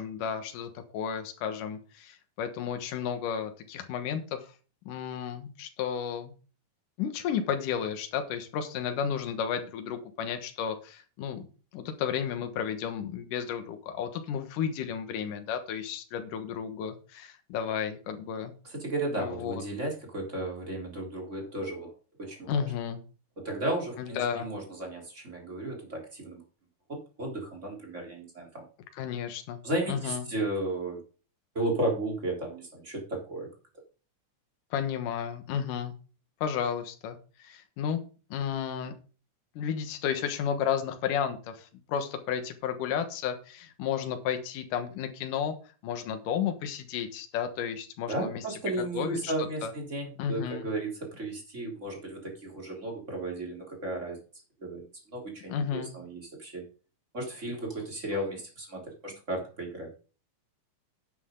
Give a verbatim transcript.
да, что-то такое, скажем. Поэтому очень много таких моментов, м, что ничего не поделаешь, да. То есть просто иногда нужно давать друг другу понять, что, ну, вот это время мы проведем без друг друга, а вот тут мы выделим время, да, то есть для друг друга. Давай, как бы, Кстати говоря, да, вот вот. выделять какое-то время друг другу- это тоже вот очень важно. Мгм. Вот тогда уже, в принципе, и Да, можно заняться, чем я говорю, это вот активным от отдыхом, да, например, я не знаю, там. конечно. Займитесь, Мгм. э, велопрогулкой, я там не знаю, чё-то такое как-то. Понимаю. Мгм. Пожалуйста. Ну, м, видите, то есть очень много разных вариантов. Просто пройти прогуляться, можно пойти там на кино, можно дома посидеть, да, то есть можно Да, вместе просто не не не приготовить что-то. совместный день, да, как Мгм. говорится, провести. Может быть, вы таких уже много проводили, но какая разница, как говорится. Много чего Мгм. интересного есть вообще. Может, фильм какой-то, сериал вместе посмотреть, может, в карты поиграть.